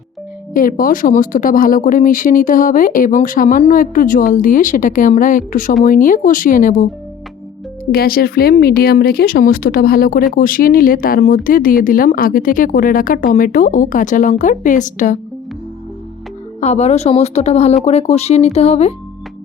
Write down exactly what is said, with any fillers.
এরপর সমস্তটা ভালো করে মিশিয়ে নিতে হবে এবং সামান্য একটু জল দিয়ে সেটাকে আমরা একটু সময় নিয়ে কষিয়ে নেব। গ্যাসের ফ্লেম মিডিয়াম রেখে সমস্তটা ভালো করে কষিয়ে নিলে তার মধ্যে দিয়ে দিলাম আগে থেকে করে রাখা টমেটো ও কাঁচা লঙ্কার পেস্টটা। আবারও সমস্তটা ভালো করে কষিয়ে নিতে হবে।